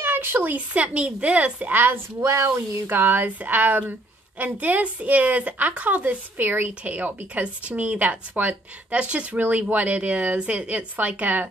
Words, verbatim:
actually sent me this as well, you guys. Um, and this is, I call this fairy tale because to me that's what, that's just really what it is. It, it's like a,